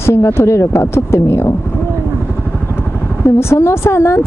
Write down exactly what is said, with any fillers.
写真が撮れるから撮ってみよう。でもそのさ、なん